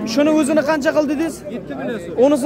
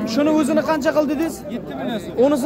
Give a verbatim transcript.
Shuni o'zini qancha qil dedingiz? yetti million so'm.